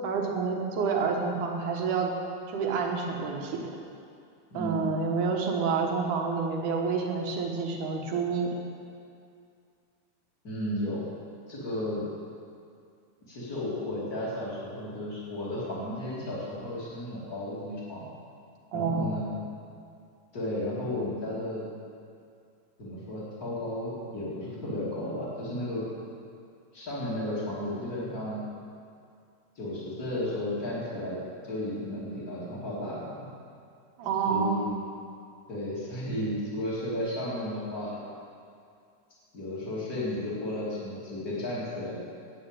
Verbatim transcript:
儿童作为儿童房还是要注意安全问题的。嗯，有没有什么儿童房里面比较危险的设计需要注意？嗯，有这个，其实我我家小时候就是我的房间，小时候是那种高低床，然后呢，哦，对，然后我们家的怎么说，挑高也不是特别高吧，就是那个上面那个床，我基本上九十岁的时候站起来就已经能顶到天花板了，所以哦，对，所以如果睡在上面的话，有的时候睡你就过了，只能直接站起来。